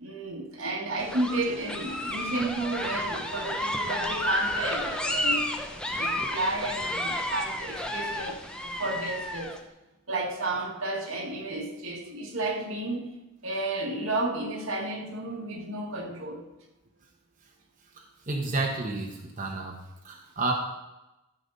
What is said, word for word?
Mm, and I think they um, the same too when for the people that they can't uh, um, reply and they can't express uh, for themselves, like sound, touch, and even gest. It's like being uh, locked in a silent room with no control. Exactly, Sultana.